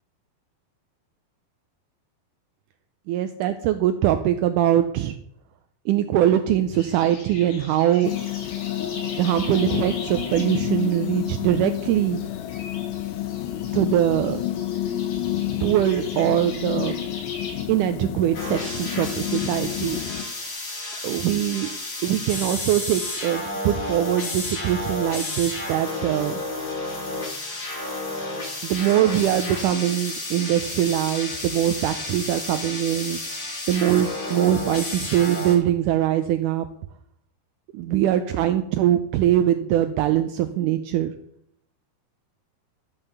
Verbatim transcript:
Yes, that's a good topic about inequality in society and how the harmful effects of pollution reach directly to the poor or the inadequate sections of the society. We we can also take uh, put forward the situation like this, that uh, the more we are becoming industrialized, the more factories are coming in, the more more multi-story buildings are rising up. We are trying to play with the balance of nature.